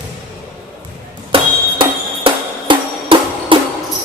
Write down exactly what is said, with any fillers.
(no speech)